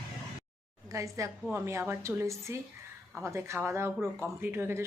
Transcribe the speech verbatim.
guys দেখো আমি আবার চলে এসেছি, আমাদের খাওয়া দাওয়া পুরো কমপ্লিট হয়ে গেছে,